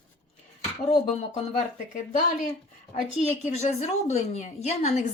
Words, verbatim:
Робимо конвертики далі. А ті, які вже зроблені, я на них